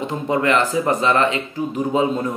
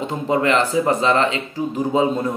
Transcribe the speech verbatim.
প্রথম পর্বে আছে বা যারা একটু দুর্বল মনে